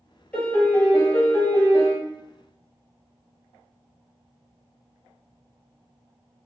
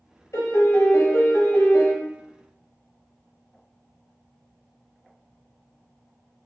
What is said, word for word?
(no speech)